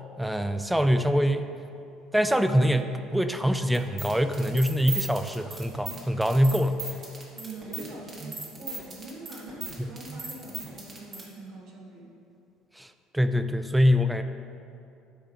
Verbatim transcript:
嗯，效率稍微，但是效率可能也不会长时间很高，也可能就是那一个小时很高很高，那就够了。嗯，一个小时。哦，真的啊，那你刚发这个好像听起来很高效率。对对对，所以我感觉。